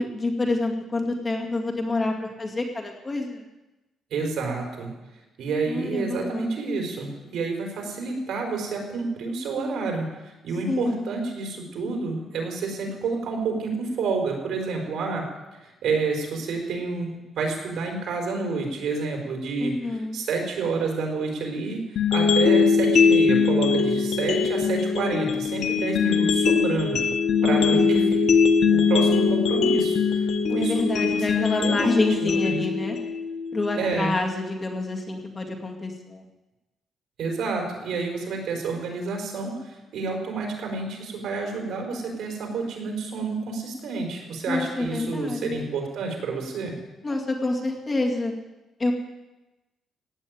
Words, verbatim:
De, por exemplo, quanto tempo eu vou demorar pra fazer cada coisa? Exato. E aí é Olha, boa exatamente ideia. isso. E aí vai facilitar você a cumprir o seu horário. E o Sim. importante disso tudo é você sempre colocar um pouquinho com folga. Por exemplo, ah, eh, se você tem vai estudar em casa à noite, exemplo, de Uhum. sete horas da noite ali até sete e meia, coloca de sete a sete e quarenta, sempre dez minutos sobrando, para não interferir o próximo compromisso. Com É isso tudo verdade, dá você vai aquela ter uma margenzinha rotina ali, né, para o é. atraso, digamos assim, que pode acontecer. Exato. E aí você vai ter essa organização e automaticamente isso vai ajudar você a ter essa rotina de sono consistente. Você acha Nossa, que é isso seria verdade. importante para você? Nossa, com certeza. Eu